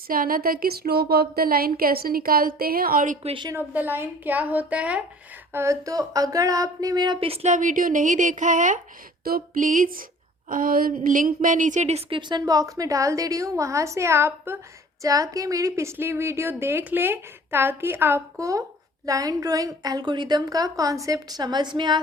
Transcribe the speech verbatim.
से आना था कि स्लोप ऑफ द लाइन कैसे निकालते हैं और इक्वेशन ऑफ द लाइन क्या होता है। तो अगर आपने मेरा पिछला वीडियो नहीं देखा है तो प्लीज़ लिंक मैं नीचे डिस्क्रिप्शन बॉक्स में डाल दे रही हूँ, वहाँ से आप जाके मेरी पिछली वीडियो देख लें ताकि आपको लाइन ड्राइंग एल्गोरिदम का कॉन्सेप्ट समझ में आ